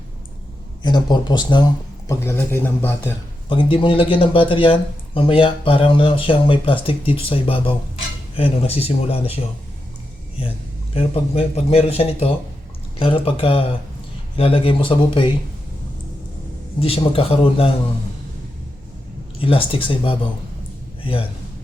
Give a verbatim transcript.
Yan ang purpose ng paglalagay ng butter. Pag hindi mo nilagyan ng butter yan, mamaya parang na siyang may plastic dito sa ibabaw. Ayan o, nagsisimula na siya o. Yan. Pero pag, pag meron siya nito, lalo na pagka ilalagay mo sa buffet, hindi siya magkakaroon ng elastic sa ibabaw. Ayan.